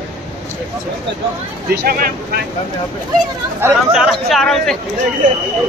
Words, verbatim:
दिशा ma'am आराम से आराम से आराम से